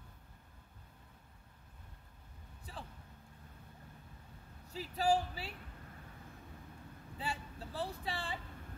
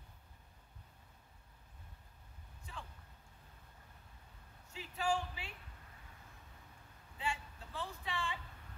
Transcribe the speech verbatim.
So, she told me that the Most High